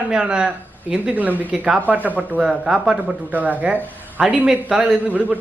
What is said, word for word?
பெரும்பான்மையான இந்துக்கள் நம்பிக்கை காப்பாற்றப்பட்டு காப்பாற்றப்பட்டு விட்டதாக அடிமை தலையிலிருந்து விடுபட்டு